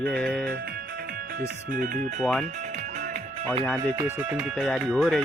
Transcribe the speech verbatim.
ये है स्मृति पॉइंट और यहाँ देखिए शूटिंग की तैयारी हो रही है।